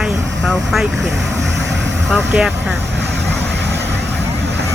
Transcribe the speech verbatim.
เป่าไฟขึ้นเป่าแก๊สค่ะ